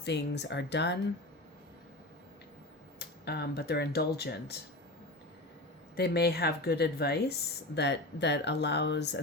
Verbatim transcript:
things are done, um, but they're indulgent. They may have good advice that that allows